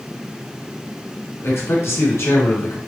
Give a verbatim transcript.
I expect to see the chairman of the